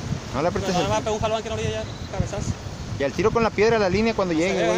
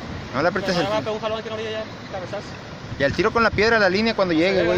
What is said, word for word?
No le apretes el... Ya el tiro con la piedra a la línea cuando llegue, güey.